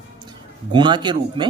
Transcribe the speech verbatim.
गुणा के रूप में